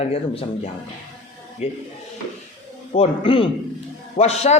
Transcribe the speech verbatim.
Dia itu bisa menjangkau. Nggih. Pun wasya